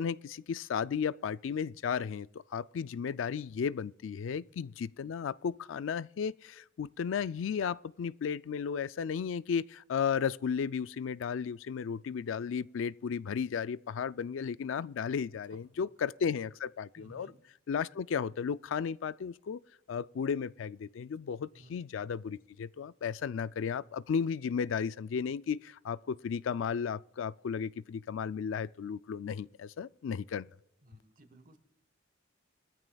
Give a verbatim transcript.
उन्हें किसी की शादी या पार्टी में जा रहे हैं, तो आपकी ज़िम्मेदारी ये बनती है कि जितना आपको खाना है, उतना ही आप अपनी प्लेट में लो। ऐसा नहीं है कि अ, रसगुल्ले भी उसी में डाल दिए, उसी में रोटी भी डाल दी, प्लेट पूरी भरी जा रही है, पहाड़ बन गया, लेकिन आप डाले ही जा रहे हैं, जो करते हैं अक्सर पार्टियों में। और लास्ट में क्या होता है, लोग खा नहीं पाते, उसको अ, कूड़े में फेंक देते हैं, जो बहुत ही ज़्यादा बुरी चीज़ है। तो आप ऐसा ना करें, आप अपनी भी ज़िम्मेदारी समझिए, नहीं कि आपको फ्री का माल आपका आपको लगे कि फ्री का माल मिल रहा है तो लूट लो, नहीं, ऐसा नहीं करना। हुँ, जी, बिल्कुल